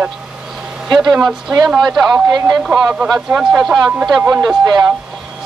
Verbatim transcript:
Wir demonstrieren heute auch gegen den Kooperationsvertrag mit der Bundeswehr.